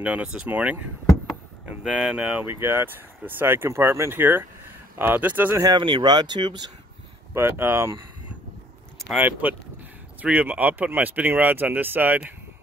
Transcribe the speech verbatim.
Donuts this morning. And then uh, we got the side compartment here. Uh, this doesn't have any rod tubes, but um, I put three of them, I'll put my spinning rods on this side,